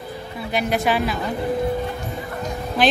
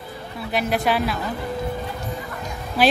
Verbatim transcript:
Ang ganda sana, oh.